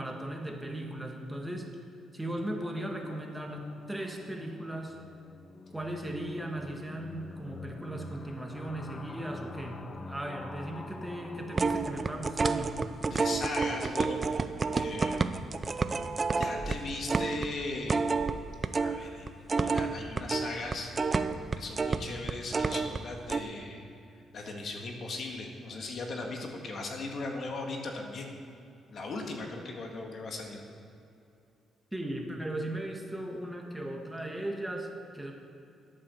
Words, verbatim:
maratones de películas. Entonces, si vos me podrías recomendar tres películas, ¿cuáles serían? Así sean como películas continuaciones, seguidas o qué. A ver, decime qué te, qué te gusta, que me pueda gustar. De sagas, bueno, eh, ya te viste. A ver, hay unas sagas que son muy chéveres, son las de, las de Misión Imposible. No sé si ya te las has visto, porque va a salir una nueva ahorita también. La última creo que, creo que va a salir. Sí, pero sí me he visto una que otra de ellas, que